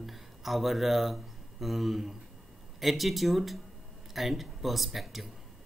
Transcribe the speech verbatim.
our uh, um, attitude and perspective.